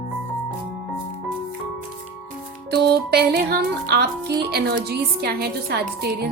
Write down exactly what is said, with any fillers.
तो पहले हम आपकी एनर्जीज क्या हैं जो सैजिटेरियस